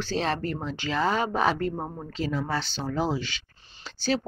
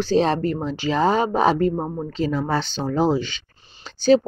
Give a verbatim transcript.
c'est habillement diable, habillement moun qui dans maçon loge. C'est